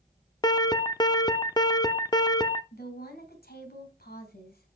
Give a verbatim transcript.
The one at the table pauses.